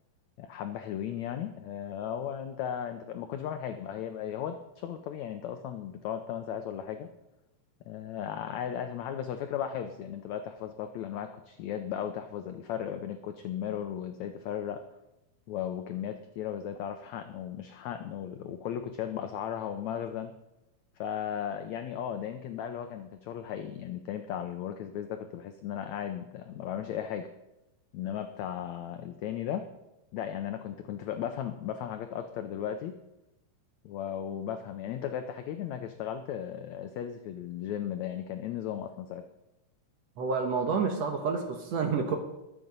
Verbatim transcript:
حبة حلوين يعني. آه، هو انت انت ما كنتش بعمل حاجة بقى، هي بقى هو الشغل الطبيعي يعني، انت اصلا بتقعد ثماني ساعات ولا حاجة. آه، قاعد قاعد في المحل. بس هو الفكرة بقى حفظ يعني، انت بقى تحفظ بقى كل انواع الكوتشيات بقى، وتحفظ الفرق بين الكوتش الميرور وازاي تفرق، و- وكميات كتيرة، وازاي تعرف حقن ومش حقن، وال- وكل الكوتشيات بأسعارها ومخزن. فيعني اه ده يمكن بقى اللي هو كان كان شغل الحقيقي يعني. التاني بتاع الورك سبيس ده كنت بحس ان انا قاعد ما بعملش اي حاجة. انما بتاع التاني ده، لا يعني انا كنت كنت بفهم بفهم حاجات اكتر دلوقتي. و- وبفهم يعني. انت كنت حكيت انك اشتغلت سيلز في الجيم ده، يعني كان ايه النظام اصلا ساعتها؟ هو الموضوع مش صعب خالص، خصوصا ان